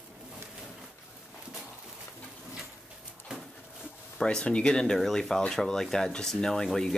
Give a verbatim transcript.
Bryce, when you get into early foul trouble like that, just knowing what you got